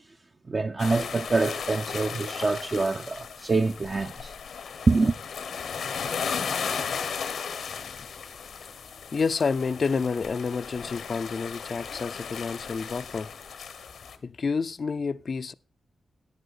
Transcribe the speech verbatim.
when unexpected expenses disrupt your uh, same plans. Yes, I maintain an an emergency fund, you know, which acts as a financial buffer. It gives me a peace